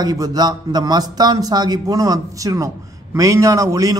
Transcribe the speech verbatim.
சாகிப்பு தான். இந்த மஸ்தான் சாகிப்புன்னு வச்சிடணும். மெயினான ஒளின்னு